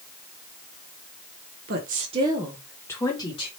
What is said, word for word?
But still, twenty-two